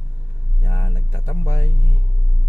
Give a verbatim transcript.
Yan, nagtatambay.